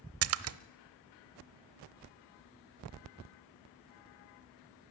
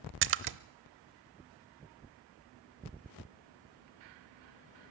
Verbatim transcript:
(no speech)